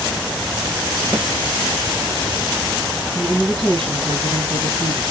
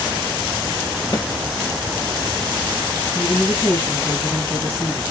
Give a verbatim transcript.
Maybe he returns from taking him for the season.